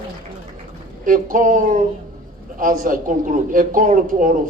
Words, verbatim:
A call, as I conclude, a call to all of